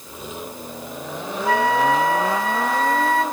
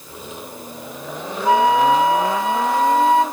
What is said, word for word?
(no speech)